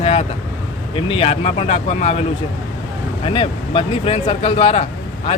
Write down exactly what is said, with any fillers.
થયા હતા એમની યાદમાં પણ રાખવામાં આવેલું છે અને મદની ફ્રેન્ડ સર્કલ દ્વારા આ